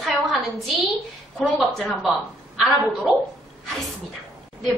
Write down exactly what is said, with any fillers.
사용하는지 그런 것들 한번 알아보도록 하겠습니다. 네,